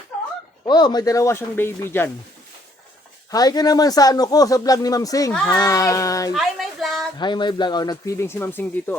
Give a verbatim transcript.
Oh, may dalawa siyang baby dyan. Hi ka naman sa ano ko, sa vlog ni Ma'am Sing. Hi! Hi, my vlog! Hi, my vlog. Oh, nag-feeding si Ma'am Sing dito.